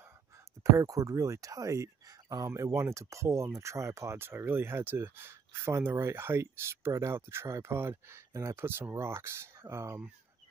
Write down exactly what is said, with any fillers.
the paracord really tight, um, it wanted to pull on the tripod. So I really had to find the right height, spread out the tripod, and I put some rocks um,